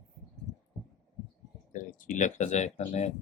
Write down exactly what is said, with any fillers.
কি লেখা যায় এখানে?